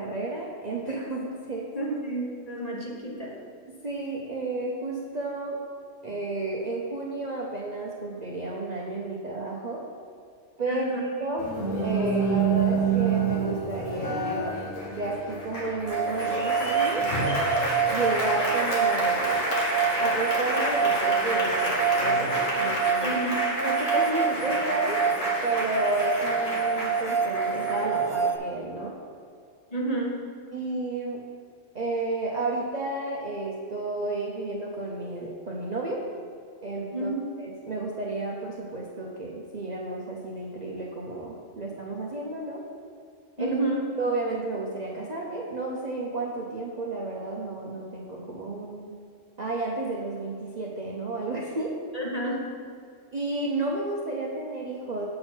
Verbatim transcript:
carrera, entonces, Sí, la más chiquita. sí, eh, justo eh, en junio apenas cumpliría un año en mi trabajo, pero eh, la verdad es que me gustaría de aquí como en unos dos años llegar como a persona de casi pero solamente empezar la par que él, ¿no? Ujú. Y eh, ahorita eh, estoy viviendo con mi, con mi novio, Ujú. entonces me gustaría, por supuesto, que siguiéramos así de increíble como lo estamos haciendo, ¿no? En un Ujú. futuro, obviamente me gustaría casarme, no sé en cuánto tiempo, la verdad no, no tengo como un, ay, antes de los veintisiete, ¿no? Algo así. Ajá. Y no me gustaría tener hijos.